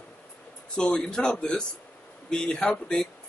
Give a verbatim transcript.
So instead of this, we have to take